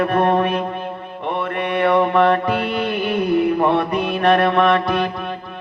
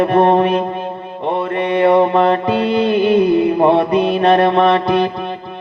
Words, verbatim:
ভূমি ওরে ও মাটি মদিনার মাটি